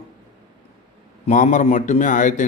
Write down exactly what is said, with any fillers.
மாமரம் மட்டுமே ஆயிரத்தி